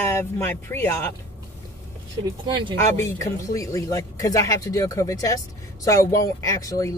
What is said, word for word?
have my pre-op, should be quarantined. I'll be completely like, because I have to do a COVID test, so I won't actually